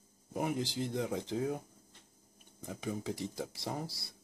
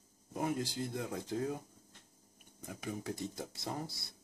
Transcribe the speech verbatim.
Bon, je suis de retour après une petite absence.